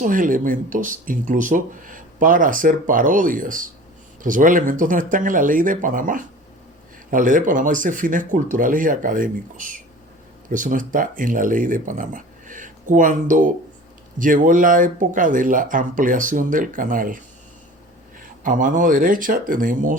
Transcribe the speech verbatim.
esos elementos incluso para hacer parodias. Pero esos elementos no están en la ley de Panamá. La ley de Panamá dice fines culturales y académicos. Pero eso no está en la ley de Panamá. Cuando llegó la época de la ampliación del canal, a mano derecha tenemos